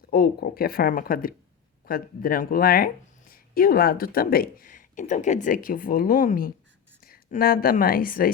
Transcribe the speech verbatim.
ou qualquer forma quadrangular, e o lado também. Então, quer dizer que o volume nada mais vai